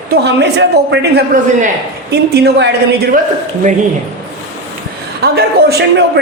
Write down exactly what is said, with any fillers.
तो हमें सिर्फ ऑपरेटिंग सरप्लस लेना है, इन तीनों को ऐड करने की जरूरत नहीं है। अगर क्वेश्चन में